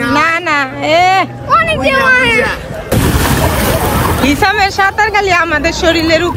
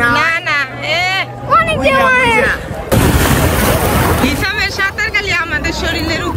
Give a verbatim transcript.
না না এ অনেক হিসাবে সাঁতার কালে আমাদের শরীরের